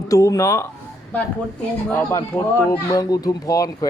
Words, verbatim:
ตูมเนาะบ้านโพนตูมเมืองบ้านโพนตูมเมืองอุทุมพรแขว